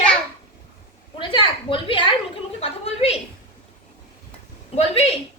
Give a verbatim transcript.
উড়ে যাক বলবি আর মুখে মুখে কথা বলবি বলবি